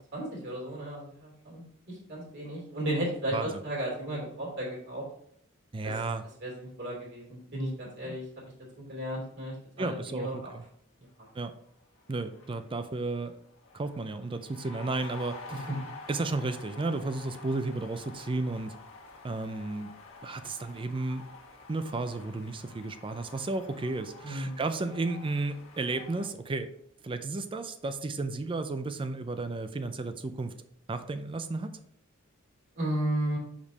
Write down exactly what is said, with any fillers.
zwanzig oder so, ne? Also, ja schon echt ganz wenig. Und den hätte ich vielleicht Wahnsinn. heutzutage als junger Gebrauchter gekauft. Das Ja. das wäre sinnvoller gewesen, bin ich ganz ehrlich, habe ich dazugelernt, ne? Ich bezahle Ja, halt ist mehr auch und okay. ja. Ja. Nö, da dafür kauft man ja, um dazuzulernen. Nein, aber ist ja schon richtig, ne? Du versuchst das Positive daraus zu ziehen und, ähm, hattest dann eben 'ne Phase, wo du nicht so viel gespart hast, was ja auch okay ist. Mhm. Gab's denn irgend 'n Erlebnis okay, vielleicht ist es das, das dich sensibler so 'n bisschen über deine finanzielle Zukunft nachdenken lassen hat? Hm.